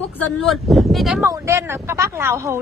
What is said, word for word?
quốc dân luôn. Vì cái màu đen là các bác Lào hầu